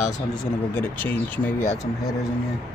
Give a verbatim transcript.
So I'm just gonna go get it changed, maybe add some headers in here.